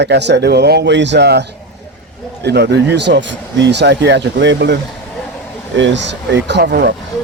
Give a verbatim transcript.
Like I said, they will always, uh, you know, the use of the psychiatric labeling is a cover-up.